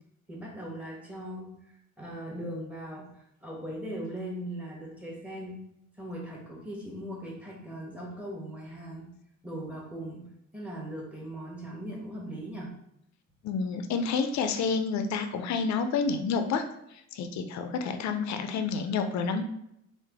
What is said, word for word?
Thì bắt đầu là cho ờ, đường vào, ờ, quấy đều lên là được chè sen. Xong rồi thạch có khi chị mua cái thạch ờ, rau câu ở ngoài hàng đổ vào cùng, thế là được cái món tráng miệng cũng hợp lý nhỉ. Ừm, em thấy trà sen người ta cũng hay nấu với nhãn nhục á, thì chị thử có thể tham khảo thêm nhãn nhục rồi nấm